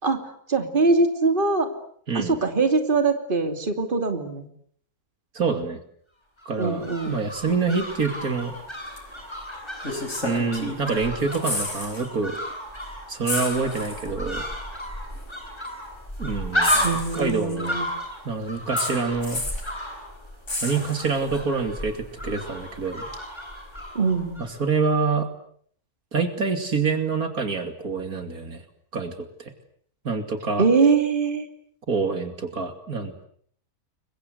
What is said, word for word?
あ、じゃあ平日は、あ、そっか、うん。平日はだって仕事だもんね。そうだね。だかうんら、まあうん。休みの日って言っても、This is うん、なんか seventeenth. 連休とかなのかな。よく、それは覚えてないけど、うん、北海道の何かしらの、何かしらのところに連れてってくれてたんだけど、うん。まあ、それは、大体自然の中にある公園なんだよね、北海道って。なんとえかえ公園とか、なん